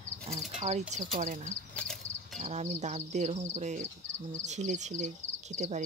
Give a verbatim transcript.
খাওয়ার ইচ্ছে করে না। আর আমি দাঁত দিয়ে এরকম করে মানে ছিলে ছিলে খেতে পারি।